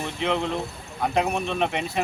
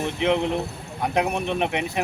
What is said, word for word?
ఉద్యోగులు, అంతకుముందు ఉన్న పెన్షన్